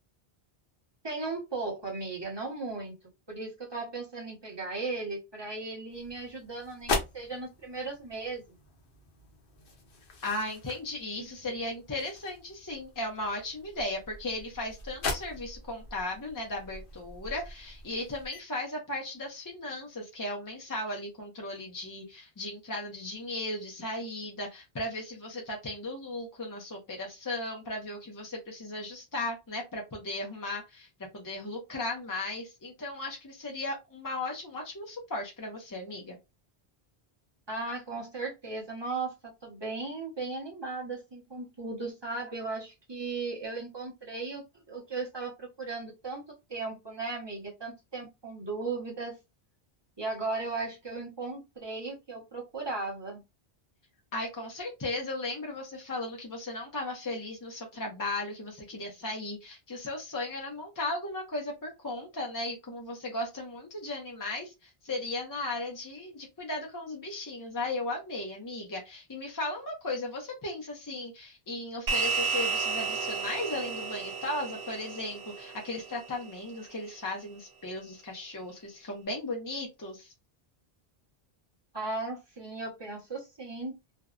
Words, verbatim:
Tem um pouco, amiga, não muito. Por isso que eu tava pensando em pegar ele, para ele ir me ajudando, nem que seja nos primeiros meses. Ah, entendi. Isso seria interessante, sim. É uma ótima ideia, porque ele faz tanto o serviço contábil, né, da abertura, e ele também faz a parte das finanças, que é o mensal ali, controle de, de entrada de dinheiro, de saída, para ver se você está tendo lucro na sua operação, para ver o que você precisa ajustar, né, para poder arrumar, para poder lucrar mais. Então, acho que ele seria uma ótima, um ótimo suporte para você, amiga. Ah, com certeza. Nossa, tô bem, bem animada assim com tudo, sabe? Eu acho que eu encontrei o, o que eu estava procurando tanto tempo, né, amiga? Tanto tempo com dúvidas, e agora eu acho que eu encontrei o que eu procurava. Ai, com certeza, eu lembro você falando que você não estava feliz no seu trabalho, que você queria sair, que o seu sonho era montar alguma coisa por conta, né? E como você gosta muito de animais, seria na área de, de cuidado com os bichinhos. Ai, eu amei, amiga. E me fala uma coisa, você pensa assim em oferecer serviços adicionais além do banho e tosa? Por exemplo, aqueles tratamentos que eles fazem nos pelos dos cachorros, que eles ficam bem bonitos? Ah, sim, eu penso sim.